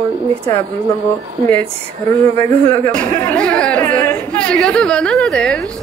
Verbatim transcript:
Nie chciałabym znowu mieć różowego vloga. Bardzo przygotowana na deszcz.